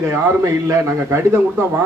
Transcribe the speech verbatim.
யாருமே இல்லை, நாங்கள் கடிதம் கொடுத்தா